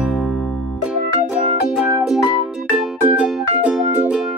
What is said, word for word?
(no speech)